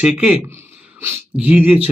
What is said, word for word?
ছেঁকে ঘি দিয়ে